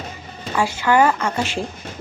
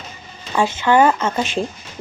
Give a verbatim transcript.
আর সারা আকাশে